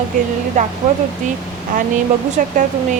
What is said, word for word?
केलेली दाखवत होती आणि बघू शकता तुम्ही